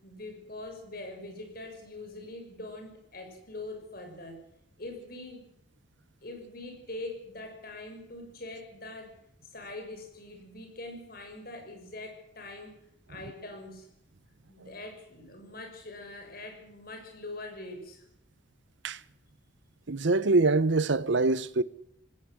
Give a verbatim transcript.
because vi- visitors usually don't explore further. If we if we take the time to check the side street, we can find the exact time items at much uh, at much lower rates. Exactly, and they supply space